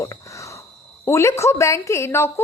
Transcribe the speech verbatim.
উল্লেখ্য ব্যাংকে নকল